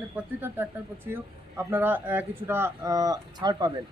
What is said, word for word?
প্রত্যেকটা ট্র্যাক্টর প্রতিও আপনারা কিছুটা ছাড় পাবেন।